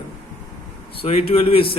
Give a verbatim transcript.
So it will be